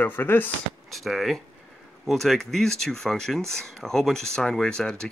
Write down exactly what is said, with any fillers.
So for this today, we'll take these two functions, a whole bunch of sine waves added together,